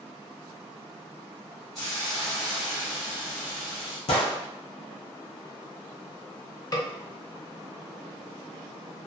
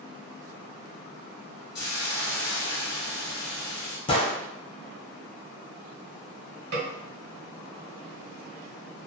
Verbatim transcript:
(no speech)